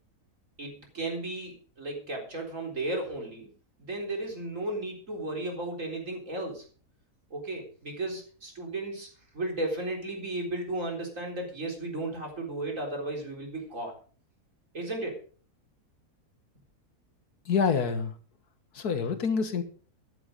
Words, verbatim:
it can be like captured from there only, then there is no need to worry about anything else. Okay, because students will definitely be able to understand that yes, we don't have to do it, otherwise we will be caught, isn't it? Yeah, yeah, yeah. So everything is in